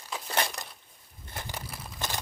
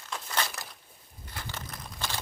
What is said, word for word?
(no speech)